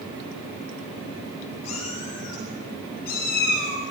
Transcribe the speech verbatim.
(no speech)